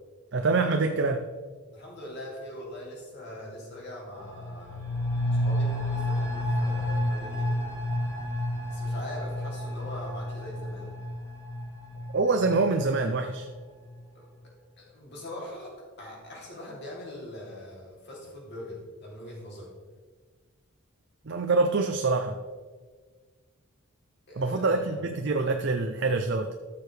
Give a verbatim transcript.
آه، تمام يا احمد، ايه الكلام؟ الحمد لله بخير والله. لسه لسه راجع مع صحابي. كنا لسه بناكل في برجر كينج. بس مش عارف، حاسه ان هو ما عادش زي زمان. هو زي ما هو من زمان وحش. بصراحة ع- احسن واحد بيعمل آه، فاست فود برجر ده من وجهة نظري. ما مجربتوش الصراحه. انا بفضل اكل البيت كتير والاكل الحرش دوت.